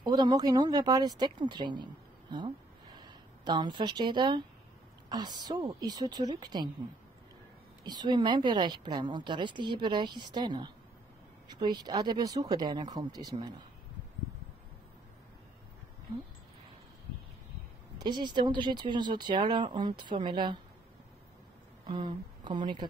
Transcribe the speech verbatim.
Oder mache ich nonverbales Deckentraining. Ja? Dann versteht er, ach so, ich soll zurückdenken. Ich soll in meinem Bereich bleiben und der restliche Bereich ist deiner. Sprich, auch der Besucher, der einer kommt, ist meiner. Das ist der Unterschied zwischen sozialer und formeller äh, Kommunikation.